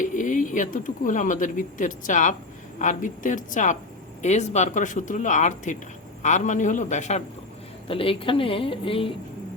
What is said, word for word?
এই এতটুকু হলো আমাদের বৃত্তের চাপ। আর বৃত্তের চাপ এস বার করার সূত্র হলো আর থিটা, আর মানে হলো ব্যাসার্ধ। তাহলে এইখানে এই